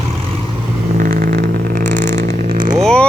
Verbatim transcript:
โอ้